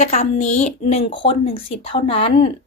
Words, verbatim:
กิจกรรมนี้หนึ่งคนหนึ่งสิทธิ์เท่านั้น